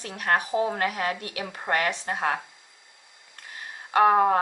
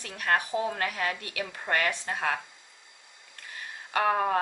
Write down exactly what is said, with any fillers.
สิงหาคมนะคะ The Empress นะคะเอ่อ